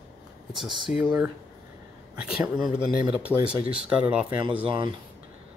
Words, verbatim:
It's a sealer. I can't remember the name of the place. I just got it off Amazon.